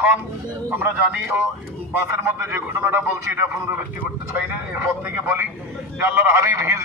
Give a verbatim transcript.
আমরা জানি ও বাসের মধ্যে যে ঘটনাটা বলছি এটা পুনরাবৃত্তি করতে চাই না। এরপর থেকে বলি যে আল্লাহর হাবিব